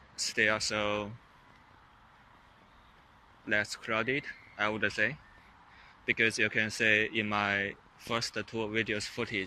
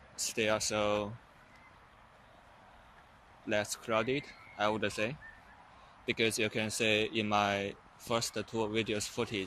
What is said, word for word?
They are so less crowded, I would say, because you can see in my first two videos footage